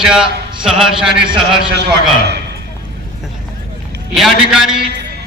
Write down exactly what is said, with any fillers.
सहर्ष आणि सहर्ष स्वागत। या ठिकाणी